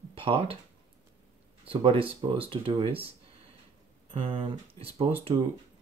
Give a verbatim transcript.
part. So what it's supposed to do is um, it's supposed to